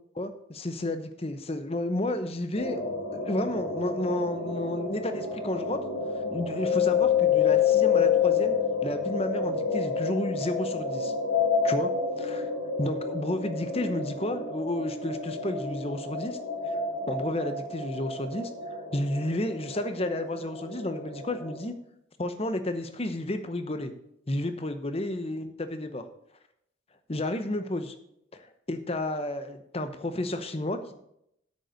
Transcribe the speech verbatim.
Ouais, c'est c'est la dictée. C'est- Moi, moi, j'y vais vraiment. Mon, mon- mon état d'esprit quand je rentre, il faut savoir que de la sixième à la troisième, la vie de ma mère en dictée, j'ai toujours eu zéro sur dix. Tu vois? Donc, brevet de dictée, je me dis quoi? Oh, oh, je te, je te spoil, j'ai eu zéro sur dix. En brevet à la dictée, j'ai eu zéro sur dix. J'y vais, je savais que j'allais avoir zéro sur dix, donc je me dis quoi? Je me dis, franchement, l'état d'esprit, j'y vais pour rigoler. J'y vais pour rigoler et me taper des barres. J'arrive, je me pose. Et t'as, t'as un professeur chinois